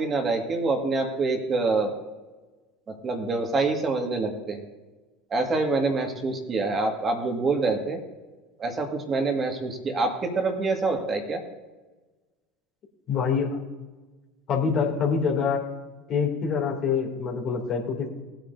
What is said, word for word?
भी ना रह के वो अपने आप को एक अ, मतलब व्यवसाय ही समझने लगते हैं। ऐसा भी मैंने महसूस किया है। आप आप जो बोल रहे थे, ऐसा कुछ मैंने महसूस किया। आपकी तरफ भी ऐसा होता है क्या? भाई सभी तर, सभी जगह एक ही तरह से मेरे को लगता है, क्योंकि